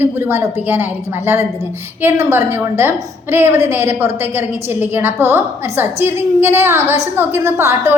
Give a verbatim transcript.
ഗുരുമാൻ ഒപ്പിക്കാനായിരിക്കും, അല്ലാതെ എന്തിന് എന്നും പറഞ്ഞുകൊണ്ട് രേവതി നേരെ പുറത്തേക്ക് ഇറങ്ങി ചെല്ലുകയാണ്. അപ്പോൾ സച്ചി ഇങ്ങനെ ആകാശം നോക്കിയിരുന്ന പാട്ട്